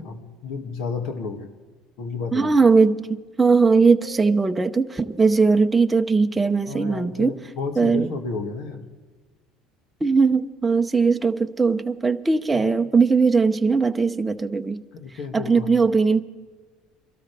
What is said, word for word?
हाँ, जो ज्यादातर लोग हैं उनकी बात हाँ अलग हाँ मैं हाँ हाँ ये तो सही बोल रहे तू। मेजोरिटी तो ठीक है, मैं है। सही हाँ यार, मानती हूँ। बहुत बहुत सीरियस पर टॉपिक हो गया ना यार। हाँ सीरियस टॉपिक तो हो गया, पर ठीक है, कभी कभी हो जाना चाहिए ना बातें, ऐसी बातों पे भी करते हैं फिर अपने अपने बाद में। ओपिनियन